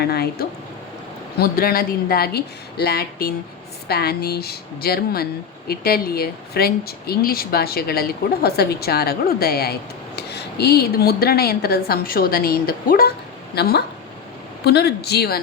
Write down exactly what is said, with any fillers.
ಆಯಿತು. ಮುದ್ರಣದಿಂದಾಗಿ Latin, Spanish, German, Italy, French, English ಭಾಷೆಗಳಲ್ಲಿ ಕೂಡ ಹೊಸ ವಿಚಾರಗಳು ಉದಯ ಆಯಿತು. ಈ ಇದು ಮುದ್ರಣ ಯಂತ್ರದ ಸಂಶೋಧನೆಯಿಂದ ಕೂಡ ನಮ್ಮ ಪುನರುಜ್ಜೀವನ